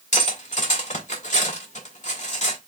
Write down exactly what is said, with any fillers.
(no speech)